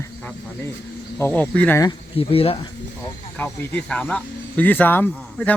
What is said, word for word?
ครับตอนนี้ออกออกปีไหนนะกี่ปีแล้วออกเข้าปีที่สามแล้วปีที่สามไม่ทำ